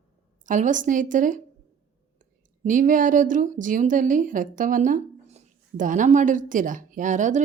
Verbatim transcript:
ಅಲ್ವಾ ಸ್ನೇಹಿತರೆ? ನೀವು ಯಾರಾದರೂ ಜೀವನದಲ್ಲಿ ರಕ್ತವನ್ನು ದಾನ ಮಾಡಿರ್ತೀರ? ಯಾರಾದರೂ